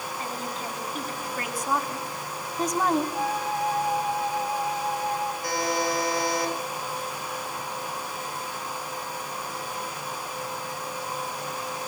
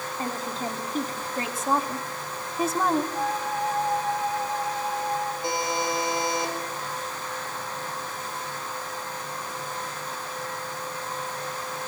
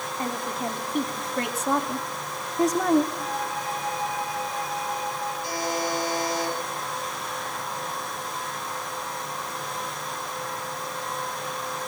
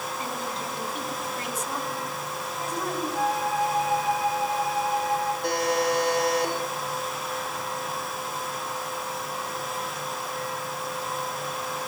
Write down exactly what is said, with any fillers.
and it began to eat with great slaughter. Who's mine?